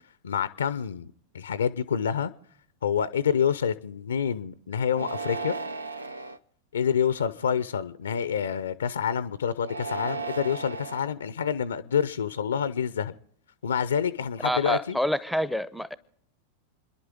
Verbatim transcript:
مع كم الحاجات دي كلها، هو قدر يوصل اتنين نهائي امم افريقيا، قدر يوصل فيصل نهائي آه، كاس عالم، بطوله وادي كاس عالم، قدر يوصل لكاس عالم، الحاجه اللي ما قدرش يوصل لها الجيل الذهبي. ومع ذلك احنا لحد آه دلوقتي. هقول لك حاجه،